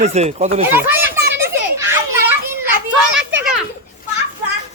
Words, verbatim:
কত